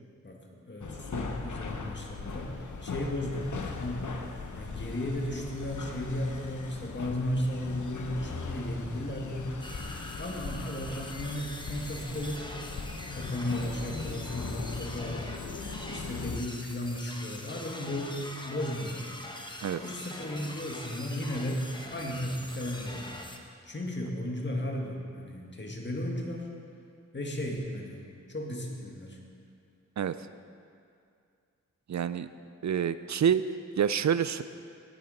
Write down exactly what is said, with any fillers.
Bak, şey bozdu. Geriye de düştüler, şey de yaptılar, işte bazı maçlarda bulunmuş, yenildiler de. Ama en çok kolu kazanmaya başladı. İşte böyle bir plan başlıyorlar. Ama bu bozdu. Evet. Bu sefer yeniliyorsun, yine de aynı taktik devam ediyor. Çünkü oyuncular harbiden yani tecrübeli oyuncular ve şey yani çok disiplinliler. Evet. Yani e, ki ya şöyle